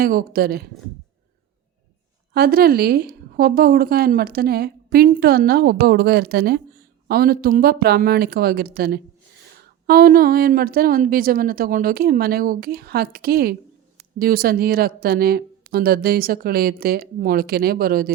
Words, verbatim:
ಹೋಗ್ತಾರೆ. ಅದರಲ್ಲಿ ಒಬ್ಬ ಹುಡುಗ ಏನು ಮಾಡ್ತಾನೆ, ಪಿಂಟು ಅನ್ನೋ ಒಬ್ಬ ಹುಡುಗ ಇರ್ತಾನೆ. ಅವನು ತುಂಬ ಪ್ರಾಮಾಣಿಕವಾಗಿರ್ತಾನೆ. ಅವನು ಏನು ಮಾಡ್ತಾನೆ, ಒಂದು ಬೀಜವನ್ನು ತೊಗೊಂಡೋಗಿ ಮನೆಗೆ ಹೋಗಿ ಹಾಕಿ ದಿವಸ ನೀರು ಹಾಕ್ತಾನೆ. ಒಂದು ಹದಿನೈದು ದಿವಸ ಕಳೆಯುತ್ತೆ, ಮೊಳಕೆನೇ ಬರೋದಿಲ್ಲ.